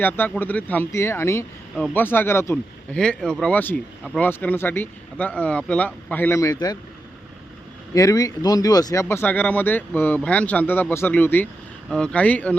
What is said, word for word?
आता कुठेतरी थांबते आणि बस आगारातून हे प्रवासी प्रवास करण्यासाठी आता आपल्याला पाहायला मिळत आहेत। एरवी दोन दिवस या बस आगारामध्ये भयान शांतता पसरली होती। काही